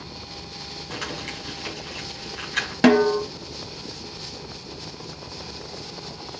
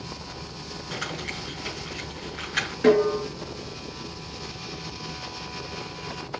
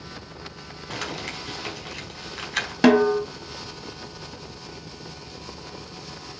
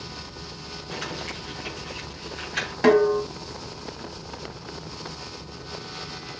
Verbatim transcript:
(no speech)